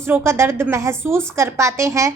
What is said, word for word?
दूसरों का दर्द महसूस कर पाते हैं।